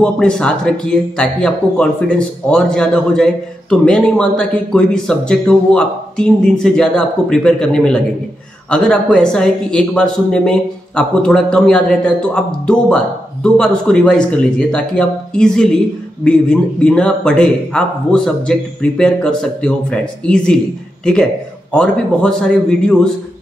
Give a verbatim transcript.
वो अपने साथ रखिए ताकि आपको कॉन्फिडेंस और ज़्यादा हो जाए। तो मैं नहीं मानता कि कोई भी सब्जेक्ट हो वो आप तीन दिन से ज़्यादा आपको प्रिपेयर करने में लगेंगे। अगर आपको ऐसा है कि एक बार सुनने में आपको थोड़ा कम याद रहता है तो आप दो बार दो बार उसको रिवाइज कर लीजिए ताकि आप इजीली बिना पढ़े आप वो सब्जेक्ट प्रिपेयर कर सकते हो फ्रेंड्स, इजीली। ठीक है, और भी बहुत सारे वीडियोस